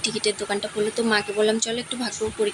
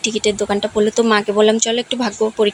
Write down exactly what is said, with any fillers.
টিকিটের দোকানটা পড়লো। তো মাকে বললাম চলো একটু ভাগ্য পরীক্ষা